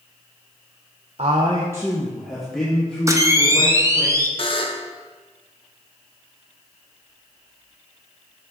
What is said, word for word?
I too have been through the white flame.